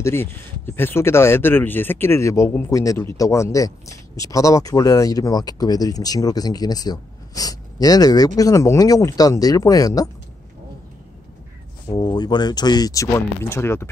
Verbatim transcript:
애들이 뱃속에다가 애들을 이제 새끼를 이제 머금고 있는 애들도 있다고 하는데, 바다바퀴벌레라는 이름에 맞게끔 애들이 좀 징그럽게 생기긴 했어요. 얘네들 외국에서는 먹는 경우도 있다는데, 일본에였나? 오, 이번에 저희 직원 민철이가 또